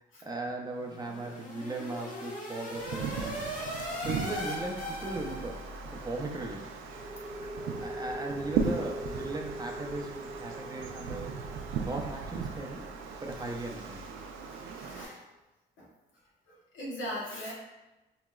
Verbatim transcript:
and our dramatic villain mask with further tension. So even villain people will look the comic relief, and even the villain categories categories and the not actually scary but highly entertaining. Exactly.